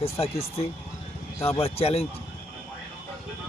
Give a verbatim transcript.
পেশা কিস্তি, তারপর চ্যালেঞ্জ